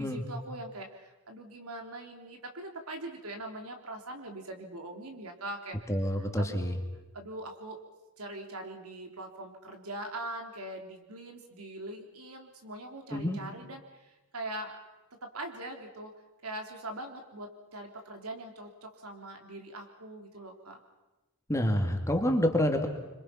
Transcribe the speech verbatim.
di situ Mhm. aku yang kayak, "Aduh gimana ini?" Tapi tetep aja gitu ya, namanya perasaan nggak bisa dibohongin ya, Kak, kayak, Betul betul aduh sih. aduh aku cari-cari di platform pekerjaan, kayak di Glints, di LinkedIn, semuanya aku Mhm. cari-cari dan kayak tetep aja gitu, kayak susah banget buat cari pekerjaan yang cocok sama diri aku gitu loh, Kak. Nah, kamu kan udah pernah dapet